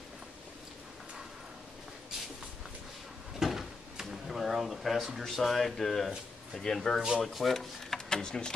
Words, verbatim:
Coming around the passenger side, uh, again, very well equipped. These new